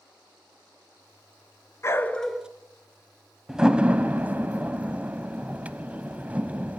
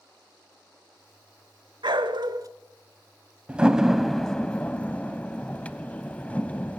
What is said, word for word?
(no speech)